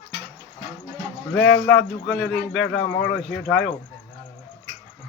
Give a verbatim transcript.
વહેલા દુકાને રહીને બેઠા મોડો શેઠ આવ્યો